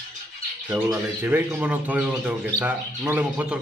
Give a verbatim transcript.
Cédula de Chevén, como no estoy donde tengo que estar. No le hemos puesto